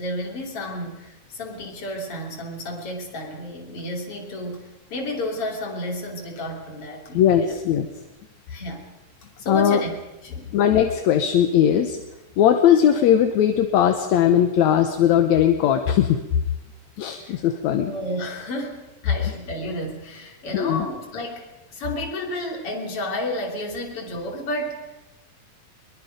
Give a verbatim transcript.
There will be some some teachers and some subjects that we, we just need to, maybe those are some lessons we thought from that period. Yes, yes. Yeah. So what's your Uh, next question? my next question is, what was your favorite way to pass time in class without getting caught? This is funny. Oh, I should tell you this. You know, like some people will enjoy like listening to jokes, but